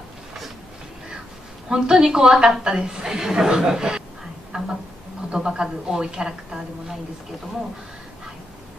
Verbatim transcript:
本当に怖かったです、はい、あんま言葉数多いキャラクターでもないんですけれども、はい、